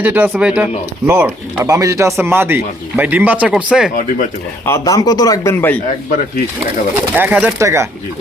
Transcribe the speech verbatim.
যেটা আছে ভাই এটা নর আর বামে যেটা আছে মাদি ভাই ডিম বাচ্চা করছে আর দাম কত রাখবেন ভাই একবারে ফিক্স এক হাজার টাকা